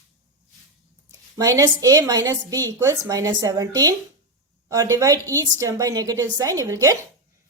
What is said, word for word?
Minus A minus B equals minus seventeen. Or divide each term by negative sign, you will get